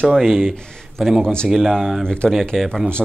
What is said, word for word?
y podemos conseguir la victoria que para nosotros